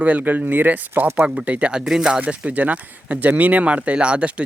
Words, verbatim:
ಬೋರ್ವೆಲ್ಗಳು ನೀರೇ ಸ್ಟಾಪ್ ಆಗಿಬಿಟ್ಟೈತೆ. ಅದರಿಂದ ಆದಷ್ಟು ಜನ ಜಮೀನೇ ಮಾಡ್ತಾಯಿಲ್ಲ. ಆದಷ್ಟು